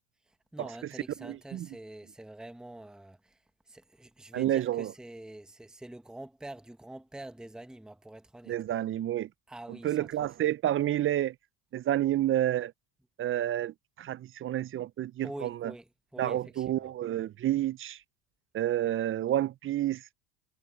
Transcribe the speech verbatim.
Non, parce que c'est Intel X et Intel, l'origine c'est c'est vraiment. euh, c'est- je je vais d'un dire que légende c'est c'est c'est le grand-père du grand-père des animes, hein, pour être honnête. des animes, oui. Ah On oui, ils peut le sont trop. classer parmi les, les animes euh, euh, traditionnels, si on peut dire, Oui, comme oui, oui, effectivement. Naruto, euh, Bleach, euh, One Piece.